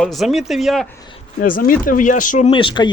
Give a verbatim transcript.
Замітив я, замітив я, що мишка є.